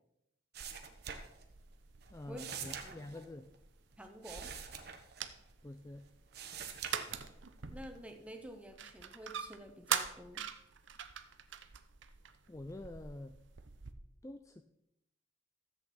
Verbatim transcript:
呃，两两个字。糖果。不是。那哪哪种羊犬会吃的比较多？我觉得都吃。